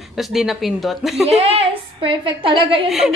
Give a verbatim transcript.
Tapos di napindot. Yes! Perfect talaga yun.